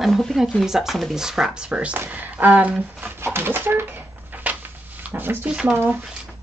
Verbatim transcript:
I'm hoping I can use up some of these scraps first. Um, will this work? That one's too small.